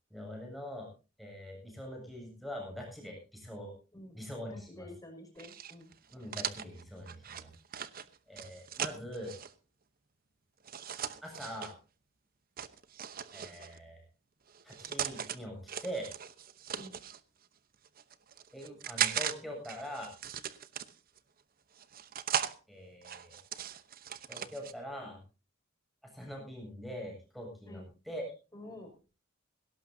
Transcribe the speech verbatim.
じゃあ、俺の、えー、理想の休日はもうガチで理想、うん、理想にします。ガチで理想にして。うん、うん、ガチで理想にします。えー、まず、朝、えー、はちじに起きて、うん、えあの東京から、えー、東京から朝の便で飛行機に乗って、うん